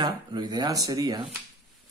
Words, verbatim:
Lo ideal sería